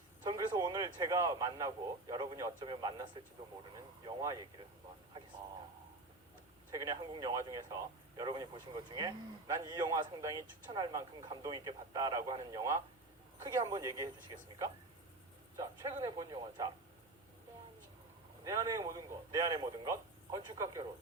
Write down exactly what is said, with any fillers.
전 그래서 오늘 제가 만나고 여러분이 어쩌면 만났을지도 모르는 영화 얘기를 한번 하겠습니다. 아. 최근에 한국 영화 중에서 여러분이 보신 것 중에 음. 난 이 영화 상당히 추천할 만큼 감동 있게 봤다라고 하는 영화 크게 한번 얘기해 주시겠습니까? 자, 최근에 본 영화. 자, 내 안의 모든 것. 내 안의 모든 것. 건축가 결혼.